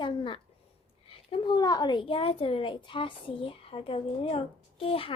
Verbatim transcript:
燈啦。咁好啦，我哋而家咧就要嚟測試一下究竟呢個機械